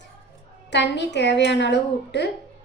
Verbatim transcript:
தண்ணி தேவையான அளவு விட்டு